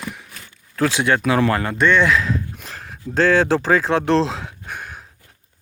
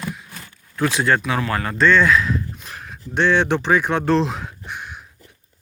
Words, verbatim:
тут сидять нормально. Де, де, до прикладу,